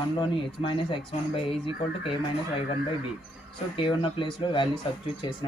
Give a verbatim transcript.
వన్లోని H minus X one by A is equal to K minus y one by B. So కే ఉన్న ప్లేస్లో value substitute చేసిన